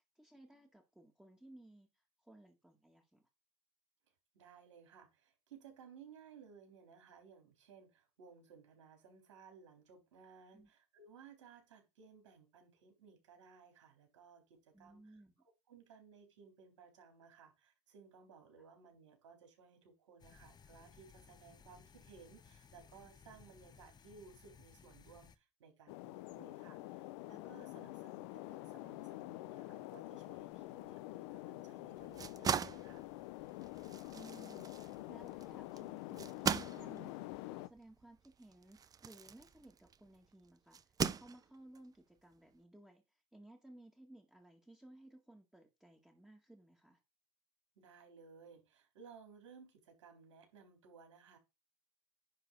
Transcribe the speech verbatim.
ที่ใช้ได้กับกลุ่มคนที่มีคนหลากหลายอะค่ะได้เลยค่ะกิจกรรมง่ายๆเลยเนี่ยนะคะอย่างเช่นวงสนทนาสั้นๆหลังจบงานอืมหรือว่าจะจัดเกมแบ่งปันเทคนิคก็ได้ค่ะแล้วก็กิจอืกรรมขอบมคุณกันในทีมเป็นประจำอะค่ะซึ่งต้องบอกเลยว่ามันเนี่ยก็จะช่วยให้ทุกคนนะคะกล้าที่จะแสดงความคิดเห็นแล้วก็สร้างบรรยากาศที่รู้สึกมีส่วนร่วมในการพูดคุยค่ะแล้วก็สนับสนุนกันอย่างสม่ำเสมอเนี่ยค่ะก็จะช่วยให้ทีมเนี่ยมีกำลังใจในทุกๆงานเลยค่ะ อืมแล้วถ้าคนไม่ค่อยกล้าแสดงความคิดเห็นหรือไม่สนิทกับคนในทีมอะค่ะเขามาเข้าร่วมกิจกรรมแบบนี้ด้วยอย่างเงี้ยจะมีเทคนิคอะไรที่ช่วยให้ทุกคนเปิดใจกันมากขึ้นไหมคะได้เลยลองเริ่มกิจกรรมแนะนำตัวนะคะ